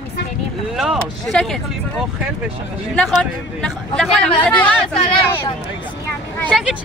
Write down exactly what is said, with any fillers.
לא, שדורכים אוכל ויש אנשים... נכון, נכון, נכון, אבל זה נראה... שקט,